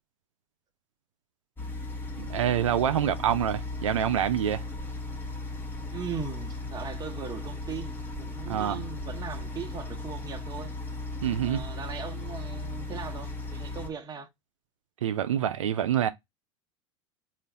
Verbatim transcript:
Ê, lâu quá không gặp ông rồi. Dạo này ông làm gì vậy? Ừm, dạo này tôi vừa đổi công ty, Ờ. cũng vẫn làm kỹ thuật ở khu công nghiệp thôi. Ừ hứ. Ờ, dạo này ông ờ, thế nào rồi? Tình hình công việc nào? Thì vẫn vậy, vẫn là